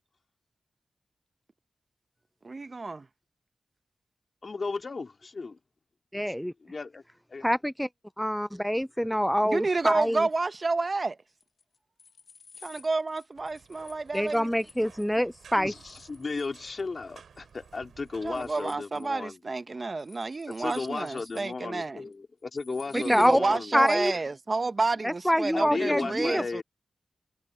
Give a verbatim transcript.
Where he going? I'm gonna go with Joe. Shoot. That Yeah. Poppy can't um bathe in no You old need to go go spice. wash your ass. Trying to go around somebody smelling like that They gonna lady. make his nuts spicy. Yo, chill out. I took a Trying to wash go out around this somebody morning. stinking up. No, you I ain't took a wash wash nothing out this stinking morning. ass. I took a wash With You out need the this to go old wash morning. your spice. ass. Whole body That's was why sweating you over won't there. Did get His wash my ribs was. ass.